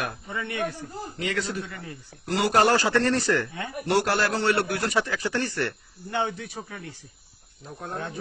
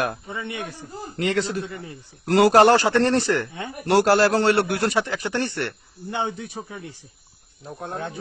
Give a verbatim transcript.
ওরা নিয়ে গেছে নিয়ে গেছে নৌকালাও সাথে নিয়ে নিছে নৌকালা এবং ওই লোক দুইজন সাথে একসাথে নিছে না ওই দুই ছোকরা নিছে নৌকালা